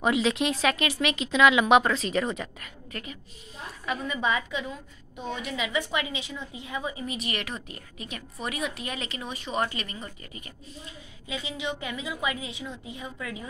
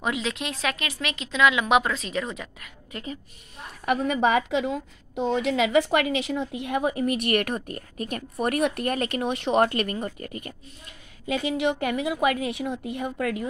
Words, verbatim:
और देखें सेकंड्स में कितना लंबा प्रोसीजर हो जाता है। ठीक है, अब मैं बात करूं तो जो नर्वस कोऑर्डिनेशन होती है वो इमीडिएट होती है। ठीक है, फौरी होती है लेकिन वो शॉर्ट लिविंग होती है। ठीक है, लेकिन जो केमिकल कोऑर्डिनेशन होती है वो प्रोड्यूस